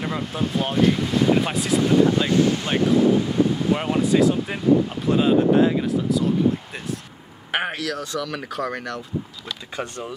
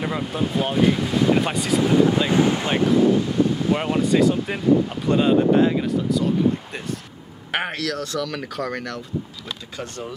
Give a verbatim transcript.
Whenever I'm done vlogging, and if I see something like like cool, or I want to say something, I pull it out of the bag and I start talking like this. Alright, yo, so I'm in the car right now with the Cuzzos.